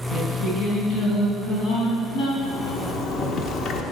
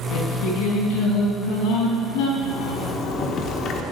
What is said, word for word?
(no speech)